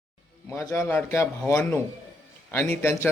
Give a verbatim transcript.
माझ्या लाडक्या भावांनो आणि त्यांच्या